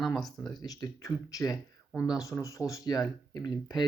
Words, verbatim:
anlamazsınız. İşte Türkçe, ondan sonra sosyal, ne bileyim P